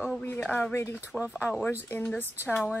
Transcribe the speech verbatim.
Oh, we are already twelve hours in this challenge.